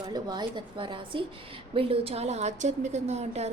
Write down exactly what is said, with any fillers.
వాళ్ళు వాయుతత్వ రాశి. వీళ్ళు చాలా ఆధ్యాత్మికంగా ఉంటారు.